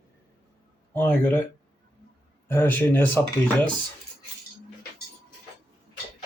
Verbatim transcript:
Ona göre her şeyini hesaplayacağız.